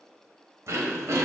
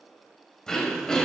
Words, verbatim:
(no speech)